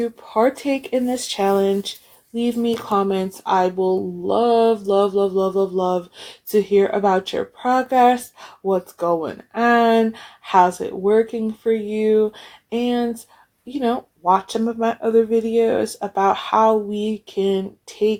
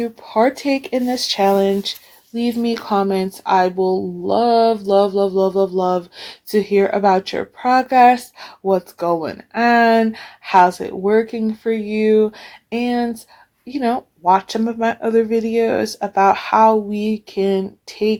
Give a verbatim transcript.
to partake in this challenge, leave me comments. I will love, love, love, love, love, love to hear about your progress, what's going on, how's it working for you, and, you know, watch some of my other videos about how we can take